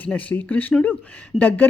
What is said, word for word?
వచ్చిన శ్రీకృష్ణుడు దగ్గర